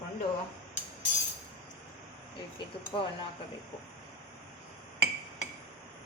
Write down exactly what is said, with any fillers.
ಕೊಂಡು ಇದಕ್ಕೆ ತುಪ್ಪವನ್ನು ಹಾಕಬೇಕು.